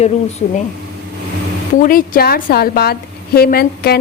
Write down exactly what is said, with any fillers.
जरूर सुने। पूरे चार साल बाद हेमंत